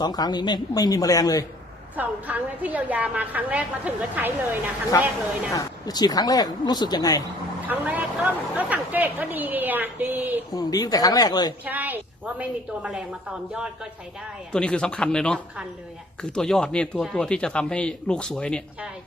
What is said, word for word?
สองครั้งนี้ไม่ไม่มีแมลงเลยสองครั้งที่เอายามาครั้งแรกมาถึงก็ใช้เลยนะครั้งแรกเลยนะฉีดครั้งแรกรู้สึกยังไงครั้งแรกก็ก็สังเกตก็ดีไงดีดีแต่ครั้งแรกเลยใช่ว่าไม่มีตัวแมลงมาตอมยอดก็ใช้ได้ตัวนี้คือสำคัญเลยเนาะสำคัญเลยอ่ะคือตัวยอดเนี่ยตัวตัวที่จะทำให้ลูกสวยเนี่ยใช่